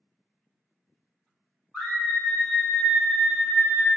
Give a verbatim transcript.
(no speech)